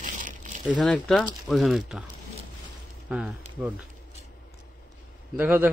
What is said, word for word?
এখানে একটা, ওইখানে একটা। হ্যাঁ, গুড। দেখো দেখো